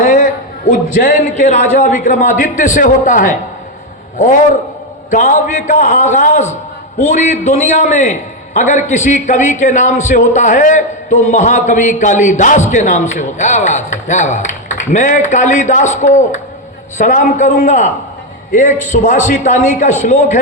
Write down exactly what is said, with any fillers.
उज्जैन के राजा विक्रमादित्य से होता है और काव्य का आगाज पूरी दुनिया में अगर किसी कवि के नाम से होता है तो महाकवि कालिदास के नाम से होता है। क्या बात है, क्या बात है। मैं कालिदास को सलाम करूंगा। एक सुभाषितानी का श्लोक है।